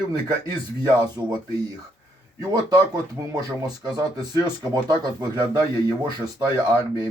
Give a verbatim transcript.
і зв'язувати їх. І от так от ми можемо сказати, Сирському, отак от виглядає його шестая армія.